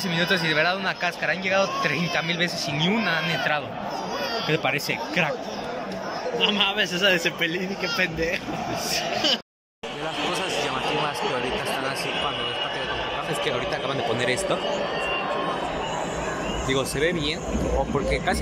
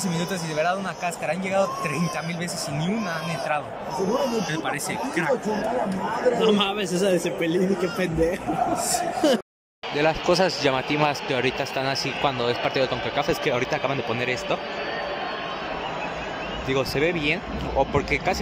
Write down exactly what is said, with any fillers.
minutos y de verdad una cáscara. Han llegado treinta mil veces y ni una han entrado. ¿Qué te parece? Crack. No mames, esa de Cepelín, qué pendejo. De las cosas llamativas que ahorita están así cuando es partido de CONCACAF es que ahorita acaban de poner esto. Digo, se ve bien, o porque casi